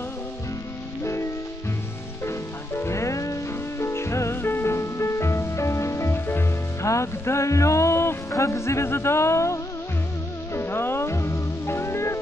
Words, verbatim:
Так далек, как звезда.